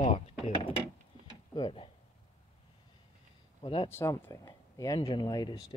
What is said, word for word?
dark too. Good. Well, that's something. The engine light is still